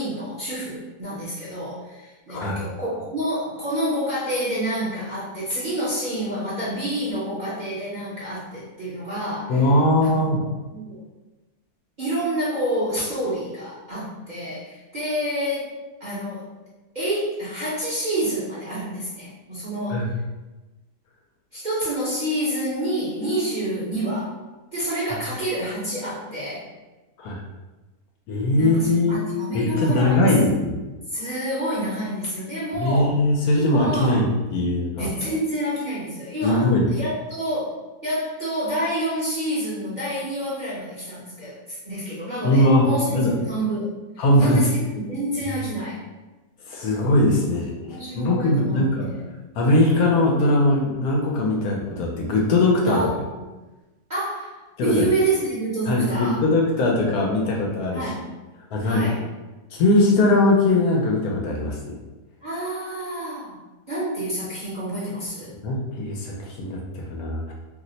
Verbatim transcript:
人の主婦なんですけど、で、はい。ここのこのご家庭でなんかあって、次のシーンはまた B のご家庭でなんかあってっていうのが、あああ、の、いろんなこうストーリーがあって、で、あの、えはちシーズンまであるんですね。そのはい。一つのシーズンににじゅうにわ。で、それがかけるはちあって、はい。なんかその、あええ、とアメめっちゃリカは長い。すすごい長いんですよ。でも、ええ、それでも飽きないっ今、ていうのえ、が、全然飽きないんですよ。今、すごい。やっと、やっとだいよんシーズンのだいにわぐらいまで来たんですけど、ですけど、なので、うわ、もうすぐ半分半分。なんですけど、全然飽きない。すごいですね。面白僕、いと思なんか、って。アメリカのドラマ何個か見たことあって、グッドドクターとか、あ、あ、ちょっと、有名ですね、グッドドはい、グッドクタドクターとか見たことあー。るし、はい。あとなんだ、はい。刑事ドラマ系なんか見たことありますね。ああ、なんていう作品か覚えてます？なんていう作品だったかな。